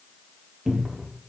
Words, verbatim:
(no speech)